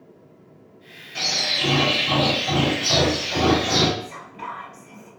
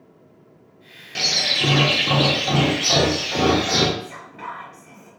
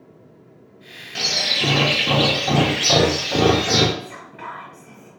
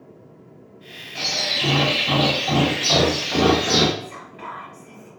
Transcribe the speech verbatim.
Sometimes